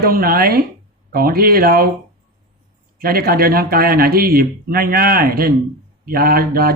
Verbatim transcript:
ตรงไหนของที่เราใช้ในการเดินทางไกลอันไหนที่หยิบง่ายๆเช่นยายา